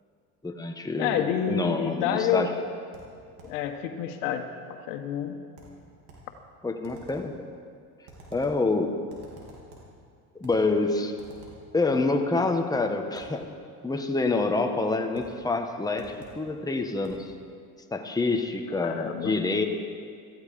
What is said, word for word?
É, durante no, de no tarde eu estágio? é, fico no estágio, estagiando. Pô, que bacana. É, o... Mas, é, no meu caso, cara, como eu estudei na Europa, lá é muito fácil. Lá é tipo tudo é três anos. Estatística, Caramba. direito.